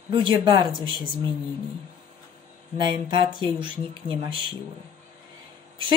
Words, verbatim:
Ludzie bardzo się zmienili. Na empatię już nikt nie ma siły.